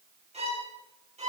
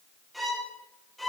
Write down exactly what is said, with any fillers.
(no speech)